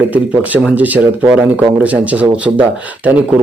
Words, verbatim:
तेथील पक्ष म्हणजे शरद पवार आणि काँग्रेस यांच्यासोबत सुद्धा त्यांनी